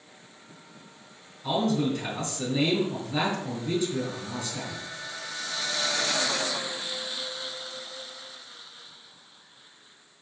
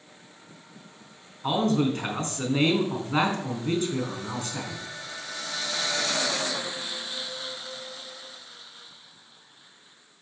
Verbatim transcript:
Hans will tell us the name of that on which we are now standing.